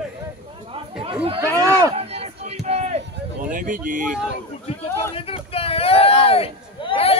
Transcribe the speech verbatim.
Olha aí, Vidi.